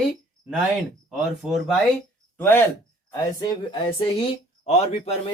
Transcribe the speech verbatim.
Nine और four by twelve. ऐसे ऐसे ही और भी पर में